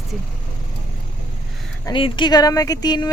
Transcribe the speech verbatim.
आणि इतकी गरम आहे की तीन